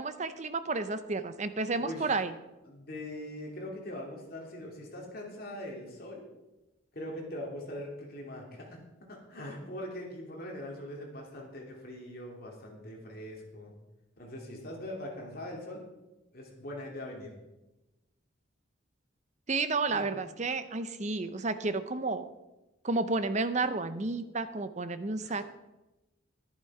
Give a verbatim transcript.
¿Cómo está el clima por esas tierras? Empecemos Uy, por ahí. de, creo que te va a gustar. Si, no- si estás cansada del sol, creo que te va a gustar el clima de acá. Porque aquí por lo general suele ser bastante frío, bastante fresco. Entonces, si estás de verdad cansada del sol, es buena idea venir. Sí, no, la verdad es que, ay, sí, o sea, quiero como, como ponerme una ruanita, como ponerme un saco.